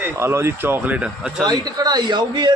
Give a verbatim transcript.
ਆ ਲਓ ਜੀ ਚਾਕਲੇਟ। ਅੱਛਾ ਵਾਈਟ ਕਢਾਈ ਆਊਗੀ